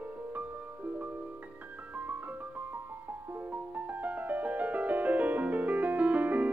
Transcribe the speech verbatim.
(no speech)